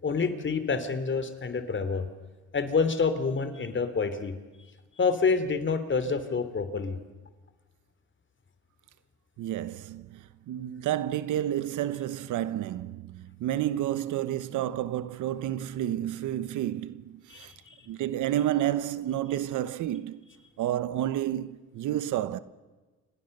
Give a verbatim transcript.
Only three passengers and a driver. At one stop, woman entered quietly. Her face did not touch the floor properly. Yes, that detail itself is frightening. Many ghost stories talk about floating fle- fe- feet. Did anyone else notice her feet, or only you saw them?